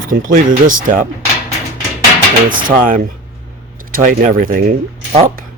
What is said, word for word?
completed this step, and it's time to tighten everything up